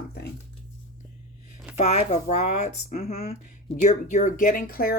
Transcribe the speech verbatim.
something. Five of Rods. Mm-hmm. You're, you're getting clarity